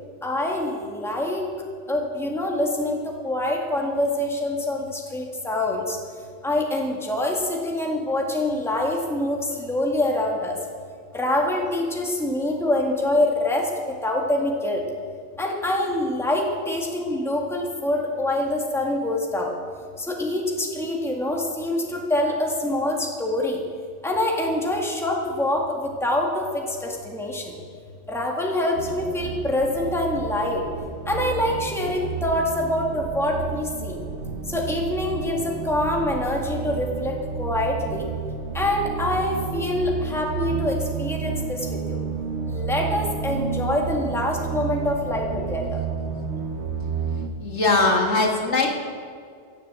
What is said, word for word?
I like, uh, you know, listening to quiet conversations on the street sounds. I enjoy sitting and watching life move slowly around us. Travel teaches me to enjoy rest without any guilt. And I like tasting local food while the sun goes down. So each street, you know, seems to tell a small story. And I enjoy short walk without a fixed destination. Travel helps me feel present and light, and I like sharing thoughts about what we see. So, evening gives a calm energy to reflect quietly, and I feel happy to experience this with you. Let us enjoy the last moment of life together. Yeah, as night